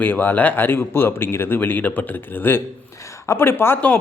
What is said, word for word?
வால அறிவிப்பு அப்படிங்கிறது வெளியிடப்பட்டிருக்கிறது. அப்படி பார்த்தோம்